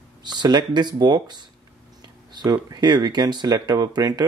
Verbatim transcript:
select this box. So here we can select our printer.